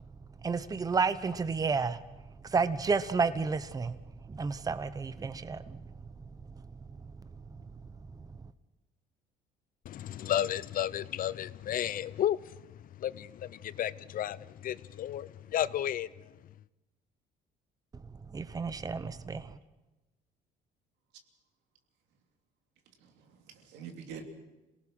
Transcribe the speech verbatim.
and to speak life into the air, because I just might be listening. I'm gonna stop right there, you finish it up. Love it, love it, love it, man. Woo! Let me let me get back to driving. Good Lord, y'all go ahead. You finish it up, Mister B. And you begin.